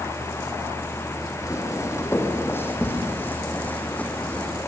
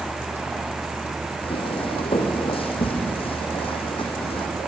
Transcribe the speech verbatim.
(no speech)